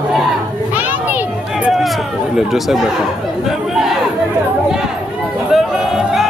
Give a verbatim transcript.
Le Joseph Beckham.